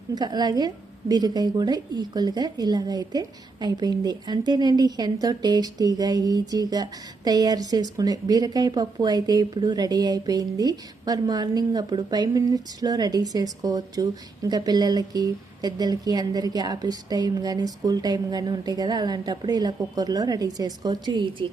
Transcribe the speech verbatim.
ఇంకా అలాగే బీరకాయ కూడా ఈక్వల్గా ఇలాగైతే అయిపోయింది. అంతేనండి, ఎంతో టేస్టీగా ఈజీగా తయారు చేసుకునే బీరకాయ పప్పు అయితే ఇప్పుడు రెడీ అయిపోయింది. మరి మార్నింగ్ అప్పుడు ఫైవ్ మినిట్స్లో రెడీ చేసుకోవచ్చు. ఇంకా పిల్లలకి పెద్దలకి అందరికీ ఆఫీస్ టైం కానీ స్కూల్ టైం కానీ ఉంటాయి కదా, అలాంటప్పుడు ఇలా కుక్కర్లో రెడీ చేసుకోవచ్చు ఈజీ.